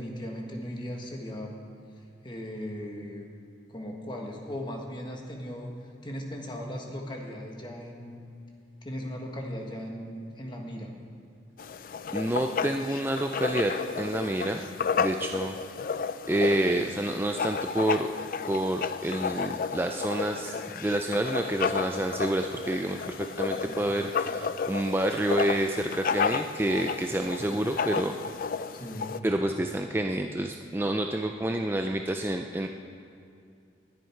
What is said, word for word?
definitivamente no iría, sería eh, como cuáles, o más bien has tenido, tienes pensado las localidades ya en, tienes una localidad ya en, en la mira. No tengo una localidad en la mira, de hecho, eh, o sea, no, no es tanto por, por el, las zonas de la ciudad, sino que las zonas sean seguras, porque digamos perfectamente puede haber un barrio de cerca a Kennedy que, que sea muy seguro, pero, pero pues que está en Kennedy, entonces no, no tengo como ninguna limitación en, en